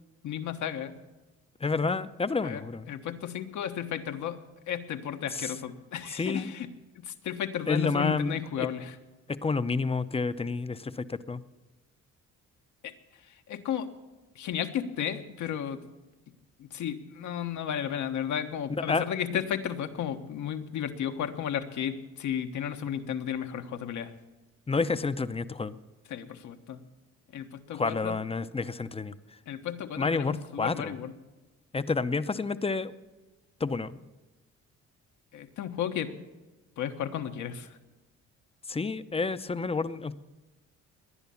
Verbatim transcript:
misma saga. Es verdad, ya, pero bueno, pero... En el puesto cinco, Street Fighter dos, este porte asqueroso. Sí. Street Fighter dos es lo más injugable. Es, es como lo mínimo que tenéis de Street Fighter dos. Es, es como genial que esté, pero sí, no, no vale la pena. De verdad, como, no, a pesar ah, de que Street Fighter dos es como muy divertido jugar como el arcade, si tiene una Super Nintendo tiene mejores juegos de pelea. No deja de ser entretenido este juego. Sí, por supuesto. En el puesto cuatro. No, no deja de ser entretenido. En el puesto cuatro. Mario World cuatro. Mario World. Este también fácilmente top uno. Este es un juego que puedes jugar cuando quieres. Sí, es Super Mario World.